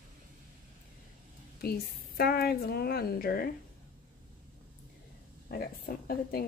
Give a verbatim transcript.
Besides Lunger, I got some other things